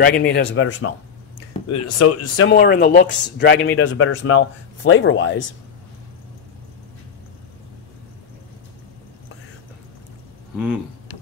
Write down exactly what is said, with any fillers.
Dragon meat has a better smell. So similar in the looks, dragon meat has a better smell. Flavor-wise, mmm.